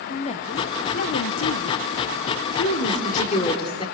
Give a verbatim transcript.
Lei? Non menti. Non mi suggerirsi.